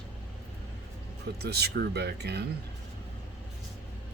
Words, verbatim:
Put this screw back in.